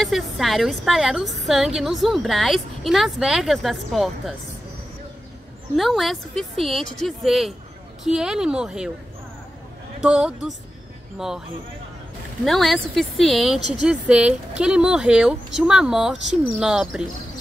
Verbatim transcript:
É necessário espalhar o sangue nos umbrais e nas vergas das portas. Não é suficiente dizer que ele morreu. Todos morrem. Não é suficiente dizer que ele morreu de uma morte nobre.